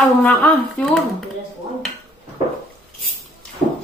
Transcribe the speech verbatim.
Ăn ngon á, chua.